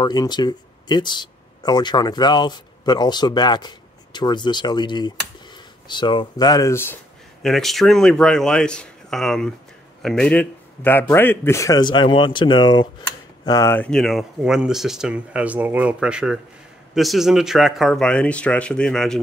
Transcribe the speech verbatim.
into its electronic valve, but also back towards this L E D. So that is an extremely bright light. Um, I made it that bright because I want to know, uh, you know, when the system has low oil pressure. This isn't a track car by any stretch of the imagination.